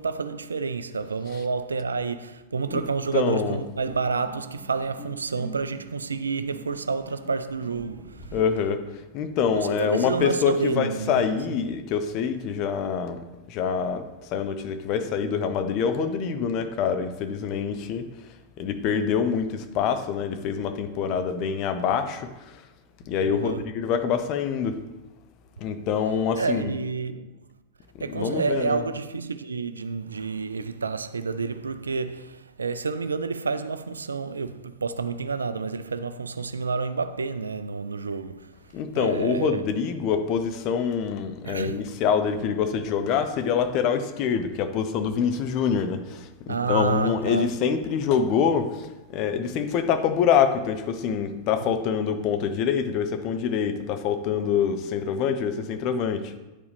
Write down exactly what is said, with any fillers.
tá fazendo diferença, vamos alterar aí, vamos trocar uns então, jogadores mais baratos que fazem a função pra gente conseguir reforçar outras partes do jogo. Uhum. Então, é uma pessoa que vai sair, que eu sei que já, já saiu a notícia que vai sair do Real Madrid, é o Rodrigo, né, cara? Infelizmente, ele perdeu muito espaço, né? Ele fez uma temporada bem abaixo, e aí o Rodrigo ele vai acabar saindo. Então, assim... É, é, vamos ver, é, é algo difícil de, de, de evitar a saída dele, porque, é, se eu não me engano, ele faz uma função, eu posso estar muito enganado, mas ele faz uma função similar ao Mbappé, né, no, no jogo. Então, é, o Rodrigo, a posição é, inicial dele que ele gosta de jogar seria lateral esquerdo, que é a posição do Vinícius Júnior, né? Então, ah, ele sempre jogou... É, ele sempre foi tapa-buraco, então, tipo assim, tá faltando ponta direita, ele vai ser ponta direita, tá faltando centroavante, ele vai ser centroavante.